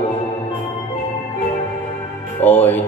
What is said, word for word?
Ôi